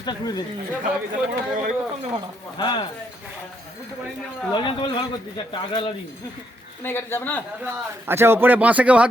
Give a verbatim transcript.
হ্যাঁ ভালো করতে একটা আগ্রা লরি যাবে না। আচ্ছা ওপরে বাঁশে কেউ হাত